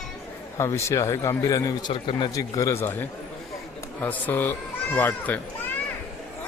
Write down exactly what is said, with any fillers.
हा विषय आहे, गांभीर्याने विचार करण्याची गरज आहे असं वाटतंय.